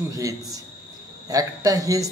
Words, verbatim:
hedge, একটা hedge